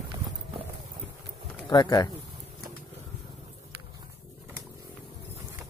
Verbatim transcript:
Trek ya.